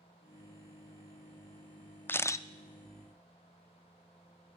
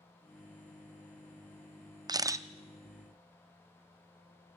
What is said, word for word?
(no speech)